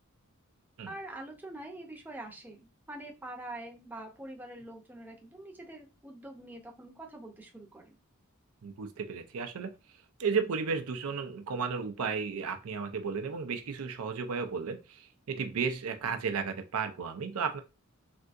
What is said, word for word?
হুম, আর আলোচনায় এ বিষয় আসে। মানে পাড়ায় বা পরিবারের লোকজনেরা কিন্তু নিজেদের উদ্যোগ নিয়ে তখন কথা বলতে শুরু করে। বুঝতে পেরেছি। আসলে এই যে পরিবেশ দূষণ কমানোর উপায় আপনি আমাকে বললেন এবং বেশ কিছু সহজ উপায়ও বললেন। এটি বেশ অ্যা কাজে লাগাতে পারবো আমি। তো আপনার